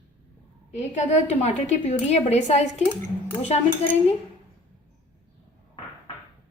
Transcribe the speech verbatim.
एक अदद टमाटर की प्यूरी है बड़े साइज़ की, वो शामिल करेंगे।